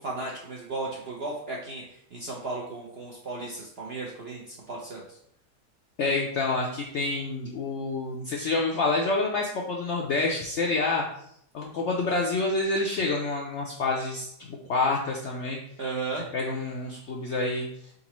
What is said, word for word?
fanático, mas igual, tipo, igual é aqui em São Paulo com, com os paulistas, Palmeiras, Corinthians, São Paulo e Santos? É, então, aqui tem o. Não sei se você já ouviu falar, eles jogam mais Copa do Nordeste, Série A. A Copa do Brasil, às vezes eles chegam em umas fases, tipo, quartas também. Uhum. Pegam uns clubes aí